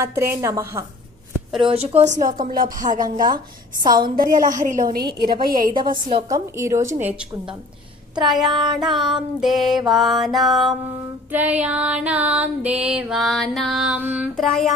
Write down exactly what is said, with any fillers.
మాత్రే నమః. రోజుకో శ్లోకంలో భాగంగా సౌందర్యలహరిలోని ఇరవై ఐదవ శ్లోకం ఈ రోజు నేర్చుకుందాం. త్రయాణాం దేవానాం త్రయాణాం దేవానాం త్రయా